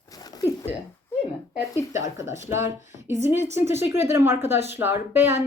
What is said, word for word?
Bitti. Değil mi? Evet, bitti arkadaşlar. İzlediğiniz için teşekkür ederim arkadaşlar. Beğen